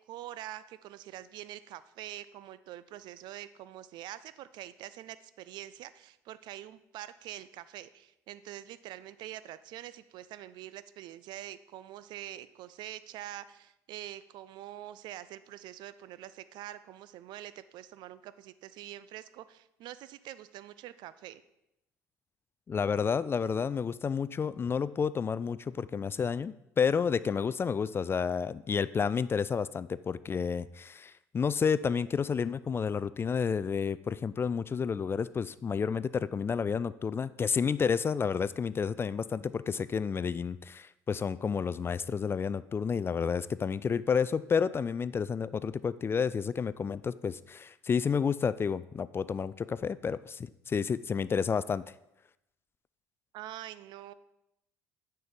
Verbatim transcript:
decora, que conocieras bien el café, como el- todo el proceso de cómo se hace, porque ahí te hacen la experiencia, porque hay un parque del café. Entonces, literalmente hay atracciones y puedes también vivir la experiencia de cómo se cosecha, eh, cómo se hace el proceso de ponerlo a secar, cómo se muele, te puedes tomar un cafecito así bien fresco. No sé si te gusta mucho el café. La verdad, la verdad, me gusta mucho. No lo puedo tomar mucho porque me hace daño, pero de que me gusta, me gusta. O sea, y el plan me interesa bastante porque, no sé, también quiero salirme como de la rutina de, de, por ejemplo, en muchos de los lugares, pues mayormente te recomiendan la vida nocturna, que sí me interesa. La verdad es que me interesa también bastante porque sé que en Medellín, pues son como los maestros de la vida nocturna y la verdad es que también quiero ir para eso, pero también me interesan otro tipo de actividades y eso que me comentas, pues sí, sí me gusta, te digo, no puedo tomar mucho café, pero pues, sí, sí, sí, sí me interesa bastante. Ay, no.